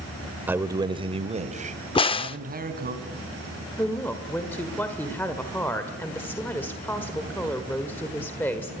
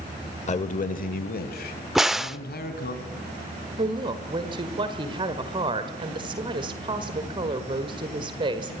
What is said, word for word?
I will do anything you wish. Oh look, went to what he had of a heart, and the slightest possible color rose to his face.